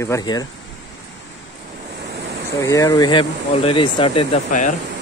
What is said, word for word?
River here. So here we have already started the fire.